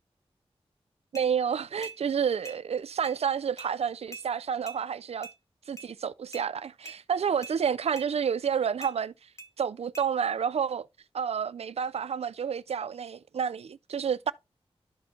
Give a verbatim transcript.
没有，就是呃上山是爬上去，下山的话还是要自己走下来。但是我之前看，就是有些人他们走不动嘛，然后呃没办法，他们就会叫那那里就是大。